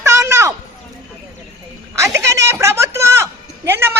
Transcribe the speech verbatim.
అందుకనే ప్రభుత్వం నిన్న